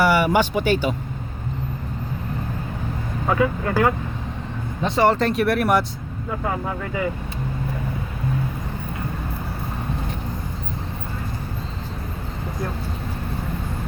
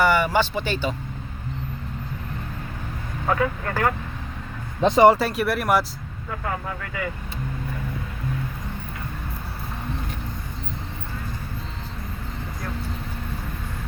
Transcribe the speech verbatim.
uh, mashed potato. Okay, anything else? That's all. Thank you very much. No problem. Have a great day. Thank you.